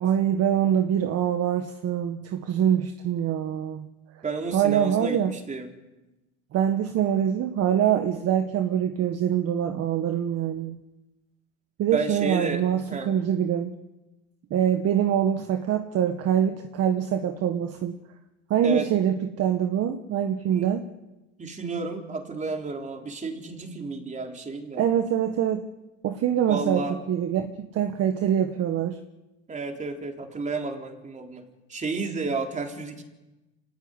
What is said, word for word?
Ay ben onda bir ağlarsın. Çok üzülmüştüm ya. Ben onun Hala var sinemasına ya, gitmiştim. ben de sinemada izledim. Hala izlerken böyle gözlerim dolar ağlarım yani. Bir de Ben şey şeye vardı, de Masum heh, Kırmızıgül'ün. Ee, benim oğlum sakattır. Kalbi, kalbi sakat olmasın. Hangi şey evet, repliktendi bu? Hangi filmden? düşünüyorum, hatırlayamıyorum ama bir şey ikinci filmiydi ya, bir şeyin de. Evet, evet, evet. O film de mesela çok Vallahi, iyiydi. Gerçekten kaliteli yapıyorlar. evet evet evet, hatırlayamadım hangi film olduğunu. Şeyi izle ya, Ters Yüz iki.